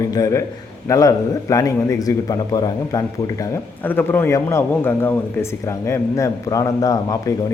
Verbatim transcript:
இருந்தார். நல்லா இருந்தது. பிளானிங் வந்து எக்ஸிக்யூட் பண்ண போகிறாங்க, பிளான் போட்டுட்டாங்க. அதுக்கப்புறம் யமுனாவும் கங்காவும் வந்து பேசிக்கிறாங்க. என்ன புராணம் தான் மாப்பிள்ளையை கவனி